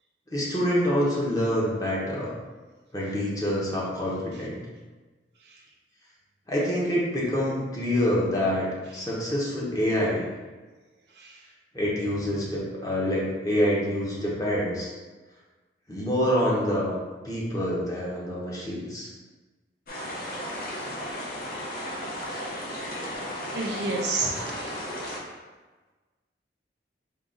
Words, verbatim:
Students also learn better when teachers are confident. I think it become clear that successful A I it uses dep- uh, like A I use depends more on the people than on the machines. Yes.